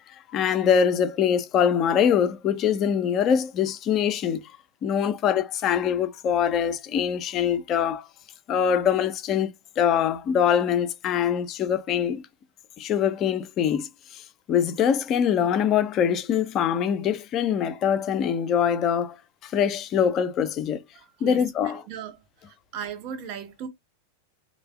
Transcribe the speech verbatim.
And there is a place called Marayur, which is the nearest destination known for its sandalwood forest, ancient uh, uh, domestic uh, dolmens, and sugarcane, sugarcane fields. Visitors can learn about traditional farming, different methods, and enjoy the fresh local procedure. There Yes, is, al- and uh, I would like to